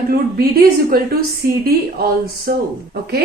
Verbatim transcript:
Include B D is equal to C D also. Okay.